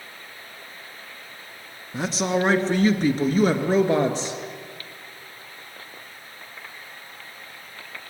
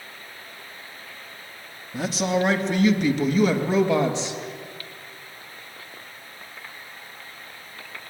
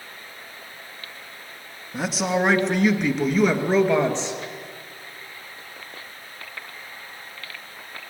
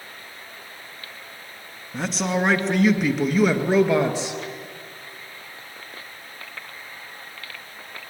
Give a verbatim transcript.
That's all right for you people. You have robots.